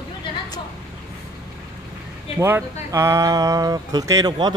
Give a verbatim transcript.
What? 아, 그 게이로 과도